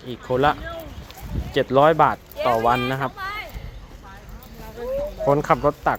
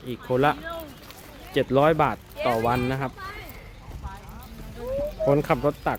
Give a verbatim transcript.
อีกคนละเจ็ดร้อยบาทต่อวันนะครับคนขับรถตัก